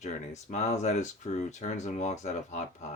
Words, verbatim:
journey, smiles at his crew, turns and walks out of Hot Pot.